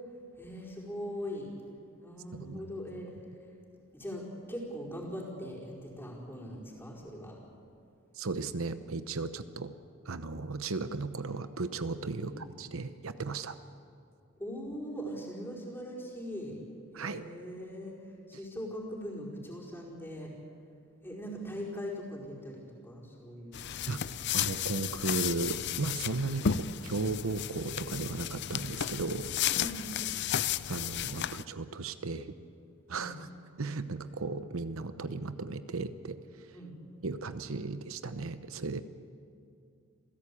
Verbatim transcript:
えー、すごい。なるほど。えー、じゃあ結構頑張ってやってた方なんですか、それは。そうですね。一応ちょっと、あの、中学の頃は部長という感じでやってました。おー、あ、それは素晴らしい。はい。えー、吹奏楽部の部長さんで、え、なんか大会とか出たりとか、そういう。あ、あの、コンクール、まあそんなに強豪校とかではなかったんですけど、あの、まあ、部長として、なんかこう、みんなを取りまとめてっていう感じでしたね。それで、